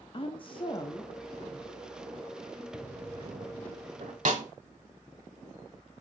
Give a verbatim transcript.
Um, so